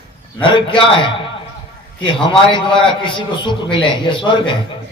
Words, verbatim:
नरक क्या है कि हमारे द्वारा किसी को सुख मिले, ये स्वर्ग है।